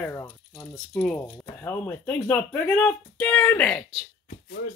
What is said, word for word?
on on the spool. What the hell? My thing's not big enough? Damn it! Where's